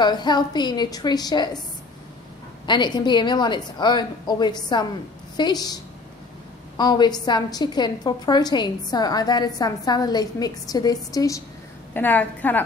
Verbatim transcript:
So healthy, nutritious, and it can be a meal on its own or with some fish or with some chicken for protein. So I've added some salad leaf mix to this dish. Then I cut up